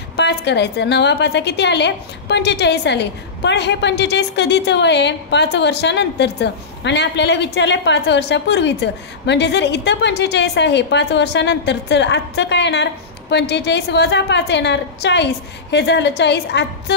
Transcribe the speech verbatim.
पाच करायचं, नवा पाचा किती आले पंचेचाळीस आले। पण हे पंचेचाळीस कधीचं वय आहे पाच वर्षानंतरचं आणि आपल्याला विचारलंय पाच वर्षापूर्वीचं। म्हणजे जर इथं पंचेचाळीस आहे पाच वर्षानंतर, तर आजचं काय येणार पंचेचाळीस वजा पाच येणार चाळीस, हे झालं चाळीस। आजचं